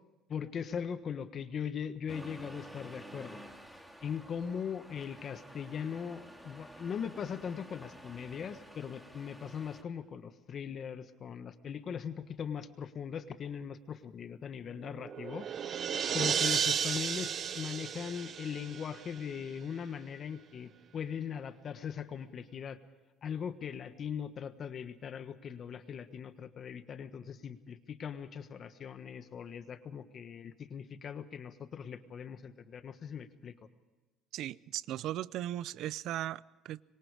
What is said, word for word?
porque es algo con lo que yo, lle- yo he llegado a estar de acuerdo, en cómo el castellano, no me pasa tanto con las comedias, pero me, me pasa más como con los thrillers, con las películas un poquito más profundas, que tienen más profundidad a nivel narrativo, como que los españoles manejan el lenguaje de una manera en que pueden adaptarse a esa complejidad, algo que el latino trata de evitar, algo que el doblaje latino trata de evitar, entonces simplifica muchas oraciones o les da como que el significado que nosotros le podemos entender. No sé si me explico. Sí, nosotros tenemos esa